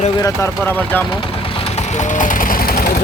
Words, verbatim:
তারপর আবার যাবো। তো